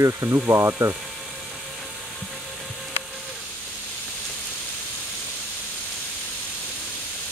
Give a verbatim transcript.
Er is genoeg water.